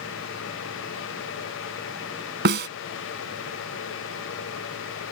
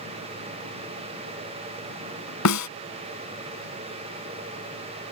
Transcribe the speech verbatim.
(no speech)